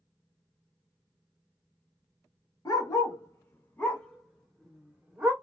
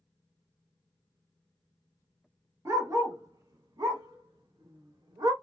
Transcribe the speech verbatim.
(no speech)